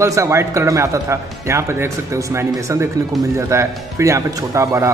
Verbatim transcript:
सा white colour में आता था। यहाँ पे देख सकते हो उसमें एनिमेशन देखने को मिल जाता है। फिर यहाँ पे छोटा बड़ा